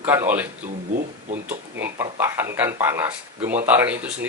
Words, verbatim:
kan oleh tubuh untuk mempertahankan panas. Gemetaran itu sendiri